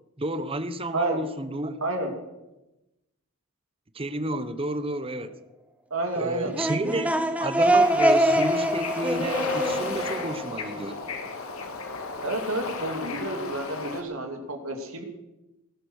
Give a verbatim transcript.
Doğru. Ali İhsan Varol'un sunduğu Aynen. kelime oyunu. Doğru doğru evet. Aynen aynen. Şeyin adamın sunmuş kelimelerin ikisinin de çok hoşuma gidiyor. Evet evet. Yani biliyoruz zaten biliyorsun hani çok eski